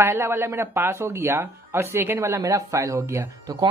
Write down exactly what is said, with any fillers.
पहला वाला मेरा पास हो गया और सेकंड वाला मेरा फेल हो गया। तो कौन